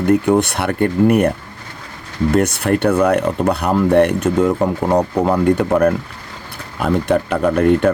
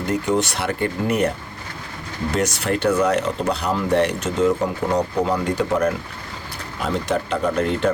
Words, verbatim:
যদি কেউ সার্কিট নিয়ে বেস ফাইটা যায় অথবা হাম দেয়, যদি ওরকম কোনো প্রমাণ দিতে পারেন আমি তার টাকাটা রিটার্ন